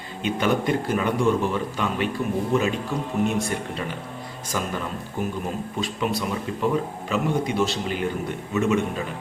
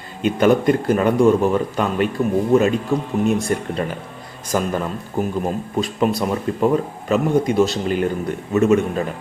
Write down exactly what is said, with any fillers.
இத்தலத்திற்கு நடந்து வருபவர் தான் வைக்கும் ஒவ்வொரு அடிக்கும் புண்ணியம் சேர்க்கின்றனர். சந்தனம், குங்குமம், புஷ்பம் சமர்ப்பிப்பவர் பிரம்மகத்தி தோஷங்களிலிருந்து விடுபடுகின்றனர்.